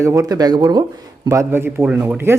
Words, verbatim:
ব্যাগে পড়তে ব্যাগে পড়বো, বাদ বাকি পড়ে নেবো, ঠিক আছে।